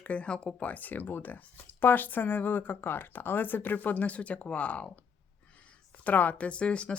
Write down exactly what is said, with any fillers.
окупації буде. Паж – це невелика карта, але це преподнесуть як вау. Втрати, звісно,